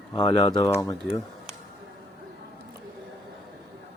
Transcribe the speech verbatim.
Hala devam ediyor.